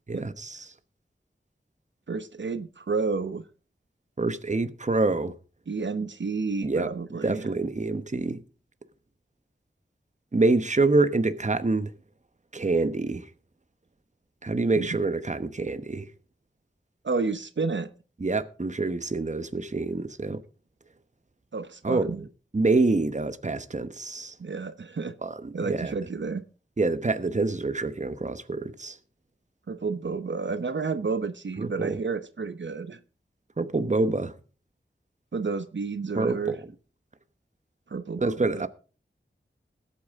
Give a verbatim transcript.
Yes. First Aid Pro. First Aid Pro. E M T. Yeah, probably. Definitely an E M T. Made sugar into cotton candy. How do you make sugar into cotton candy? Oh, you spin it. Yep, I'm sure you've seen those machines. Yeah. Oh, it's fun. Oh, made. Oh, it's past tense. Yeah. Fun. I like yeah. to trick you there. Yeah, the pat the tenses are tricky on crosswords. Purple boba. I've never had boba tea, Purple. but I hear it's pretty good. Purple boba. With those beads or Purple. whatever. Purple boba. Let's put it up.